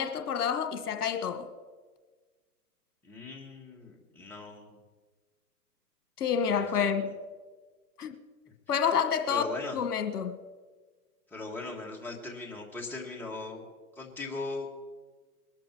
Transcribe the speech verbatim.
abierto por debajo y se ha caído todo. Mm, no. Sí, mira, fue, fue bastante Pero todo el bueno, momento. pero bueno, menos mal terminó, pues terminó contigo